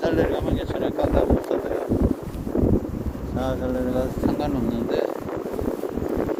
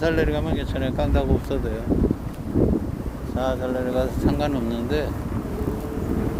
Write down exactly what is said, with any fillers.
잘 내려가면 괜찮아요. 깎아도 없어도요. 자, 잘 내려가서 상관없는데